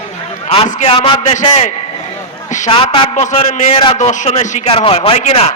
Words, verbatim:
আজকে আমার দেশে সাত আট বছরের মেয়েরা ধর্ষণের শিকার হয়, হয় কিনা?